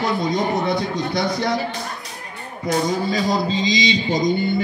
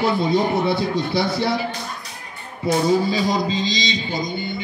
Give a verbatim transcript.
Murió por otra circunstancia, por un mejor vivir, por un